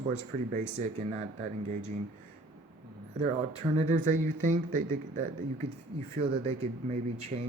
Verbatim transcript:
where it's pretty basic and not that engaging. Are there alternatives that you think that that you could you feel that they could maybe change